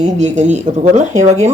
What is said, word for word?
ඉන්දිය කරි එකතු කරලා ඒ වගේම